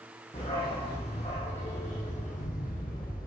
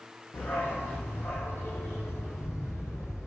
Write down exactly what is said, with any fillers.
(no speech)